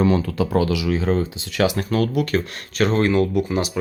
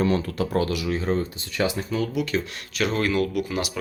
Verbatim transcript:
ремонту та продажу ігрових та сучасних ноутбуків. Черговий ноутбук у нас